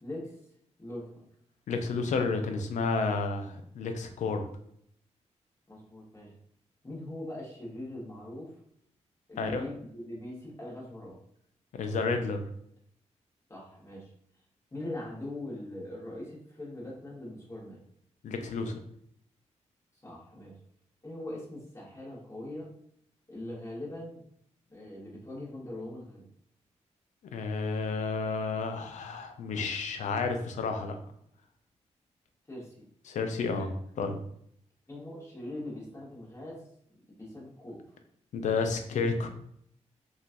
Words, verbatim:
ليكس لوثر. ليكس لوثر كان اسمها ليكس كورب. مظبوط ماشي. مين هو بقى الشرير المعروف اللي ايوه، بي- اللي بيسيب ألغاز وراه؟ ذا ريدلر. صح ماشي. مين العدو ال- الرئيسي في فيلم باتمان ضد سوبرمان؟ ليكس لوثر. صح ماشي. ايه هو اسم الساحرة القوية اللي غالبا آه، اللي بتواجه وندر وومن غالبا؟ آه... مش عارف بصراحة، لا. سيرسي. سيرسي، اه طيب. مين هو الشرير اللي بيستخدم غاز بيسبب خوف؟ ده سكيركرو.